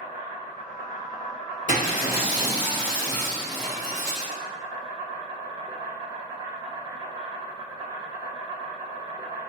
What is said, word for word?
(no speech)